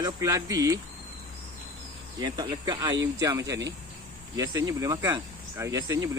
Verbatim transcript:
Kalau keladi yang tak lekat air hujan macam ni, biasanya boleh makan. Kalau biasanya boleh